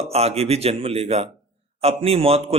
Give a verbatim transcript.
आगे भी जन्म लेगा। अपनी मौत को